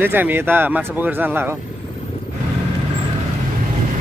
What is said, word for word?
चाहिँ हामी यता माछा पक्रेर जान लाग्यो।